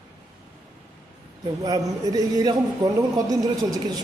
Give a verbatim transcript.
তো এরকম গন্ডগোল কতদিন ধরে চলছে কিছু